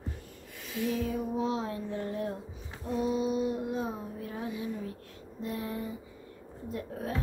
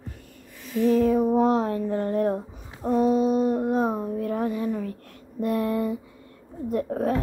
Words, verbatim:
He whined a little, although without Henry. Then the